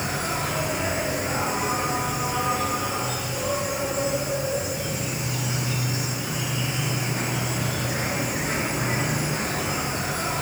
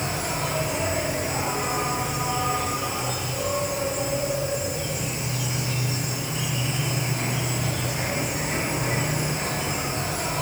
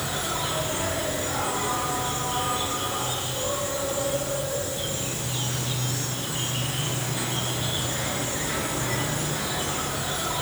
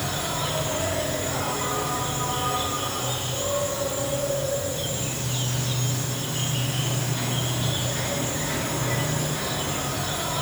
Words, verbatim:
(no speech)